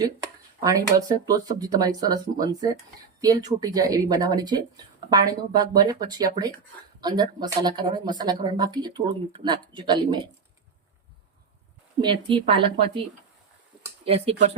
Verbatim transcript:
પાણી બળશે તો જ સબ્જી તમારી સરસ બનશે. તેલ છૂટી જાય એવી બનાવવાની છે. પાણીનો ભાગ બળે પછી આપણે અંદર મસાલા કરવાના. મસાલા કરવાનું બાકી છે, થોડું મીઠું નાખ્યું છે ખાલી મેં. મેથી પાલકમાંથી એસી પરસેન્ટ